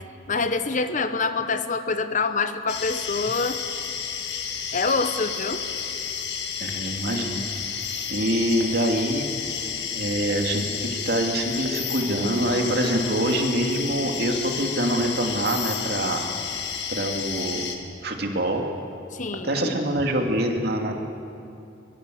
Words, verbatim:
Mas é desse jeito mesmo, quando acontece uma coisa traumática com a pessoa, é osso, viu? É, imagina. E daí, é, a gente tem que estar sempre se cuidando. Aí, por exemplo, hoje mesmo eu estou tentando retornar, né, para o futebol. Sim. Até essa semana eu joguei na